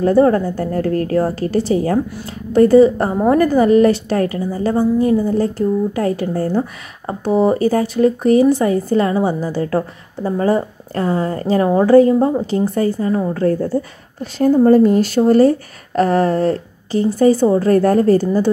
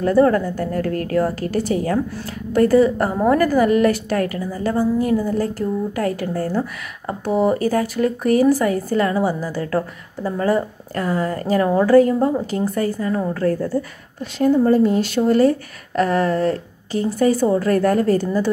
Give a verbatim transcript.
ഉള്ളത് ഉടനെ തന്നെ ഒരു വീഡിയോ ആക്കിയിട്ട് ചെയ്യാം. അപ്പോൾ ഇത് മോനത് നല്ല ഇഷ്ടമായിട്ടുണ്ട്, നല്ല ഭംഗിയുണ്ട്, നല്ല ക്യൂട്ടായിട്ടുണ്ടായിരുന്നു. അപ്പോൾ ഇത് ആക്ച്വലി ക്വീൻ സൈസിലാണ് വന്നത് കേട്ടോ. അപ്പോൾ നമ്മൾ ഞാൻ ഓർഡർ ചെയ്യുമ്പം കിങ് സൈസാണ് ഓർഡർ ചെയ്തത്. പക്ഷേ നമ്മൾ മീഷോയിൽ കിങ് സൈസ് ഓർഡർ ചെയ്താൽ വരുന്നത്